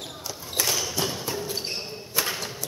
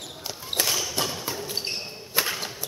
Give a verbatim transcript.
(no speech)